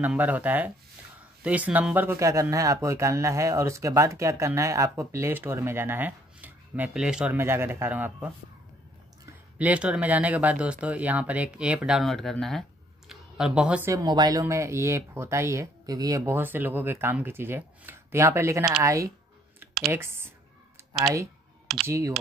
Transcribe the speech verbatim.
Number होता है। तो इस नंबर को क्या करना है, आपको निकालना है और उसके बाद क्या करना है, आपको प्ले स्टोर में जाना है। मैं प्ले स्टोर में जाकर दिखा रहा हूँ आपको। प्ले स्टोर में जाने के बाद दोस्तों यहाँ पर एक ऐप डाउनलोड करना है और बहुत से मोबाइलों में ये ऐप होता ही है क्योंकि ये बहुत से लोगों के काम की चीज़ है। तो यहाँ पर लिखना आई एक्स आई जी यू